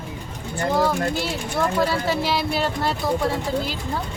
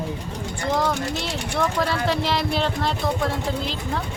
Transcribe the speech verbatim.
जो मी जोपर्यंत न्याय मिळत नाही तोपर्यंत मी इथनं